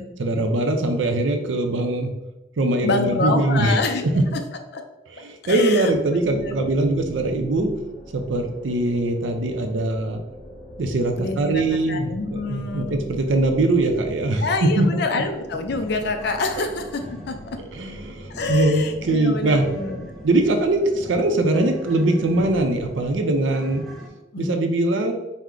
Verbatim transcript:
Selera barat sampai akhirnya ke Bang Roma Bang Irama juga Roma. nih. Tapi menarik tadi Kak Bener. Kakak bilang juga selera Ibu seperti tadi ada Desy Desy Ratnasari, Ratnasari, heeh, mungkin mhm. seperti Tenda Biru ya, Kak, ya. Ah, iya bener, aduh tahu juga Kakak. Iya Oke. bener Nah, bener bener. jadi Kakak nih sekarang seleranya lebih ke mana nih? Apalagi dengan bisa dibilang